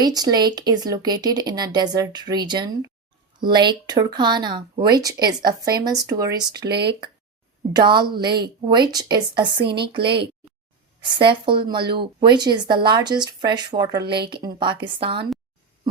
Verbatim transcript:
Which lake is located in a desert region? Lake Turkana. Which is a famous tourist lake? Dal Lake. Which is a scenic lake? Saif ul Maluk. Which is the largest freshwater lake in Pakistan?